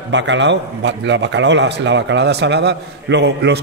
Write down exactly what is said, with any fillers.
Bacalao, la bacalao, la, la bacalada salada, luego los